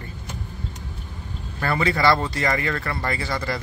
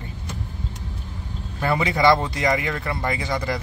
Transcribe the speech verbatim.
memory ख़राब होती जा रही है विक्रम भाई के साथ रहते